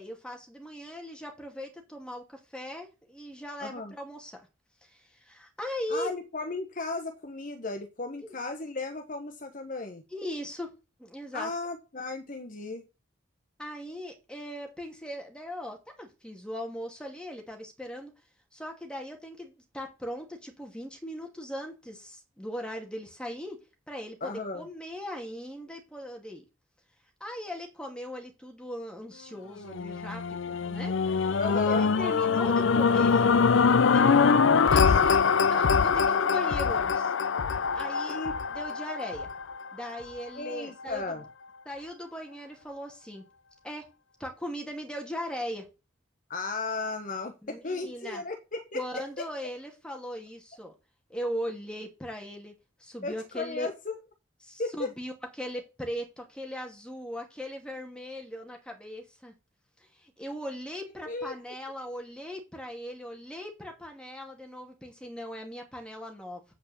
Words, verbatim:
Eu faço de manhã, ele já aproveita tomar o café e já leva para almoçar. Aí... Ah, ele come em casa a comida, ele come em casa e leva para almoçar também. Isso, exato. Ah, tá, entendi. Aí, é, pensei, daí, ó, tá, fiz o almoço ali, ele tava esperando, só que daí eu tenho que estar tá pronta, tipo, vinte minutos antes do horário dele sair, para ele poder uhum. comer ainda e poder ir. Aí ele comeu ali tudo ansioso, ali, rápido, né? Ele terminou de comer. Vou ter que ir no banheiro antes. Aí deu diarreia. Daí ele saiu, saiu do banheiro e falou assim, é, tua comida me deu diarreia. Ah, não. Menina, quando ele falou isso, eu olhei para ele, subiu aquele... Conheço. Subiu aquele preto, aquele azul, aquele vermelho na cabeça. Eu olhei para a panela, olhei para ele, olhei para a panela de novo e pensei, não, é a minha panela nova.